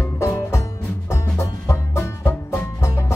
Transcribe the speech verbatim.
(no speech)